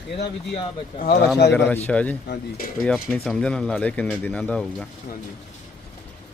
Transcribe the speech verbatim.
ਇਹਦਾ ਵੀ ਜੀ ਆ ਬੱਚਾ ਆ ਮਗਰ ਅੱਛਾ ਜੀ ਹਾਂਜੀ ਕੋਈ ਆਪਣੀ ਸਮਝ ਨਾਲ ਲਾ ਲੇ ਕਿੰਨੇ ਦਿਨਾਂ ਦਾ ਹੋਊਗਾ ਹਾਂਜੀ